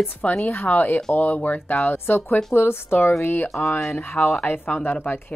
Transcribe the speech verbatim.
It's funny how it all worked out. So quick little story on how I found out about K